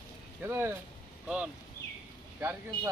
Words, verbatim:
কেরে কোন গাড়ি কিনছ